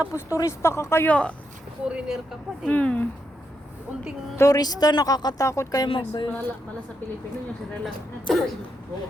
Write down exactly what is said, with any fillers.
Tapos turista ka kaya. Foreigner ka pa din. Hmm. Unting turista nakakatakot kayo magbayad. Pala, pala sa Pilipino yung sila lang.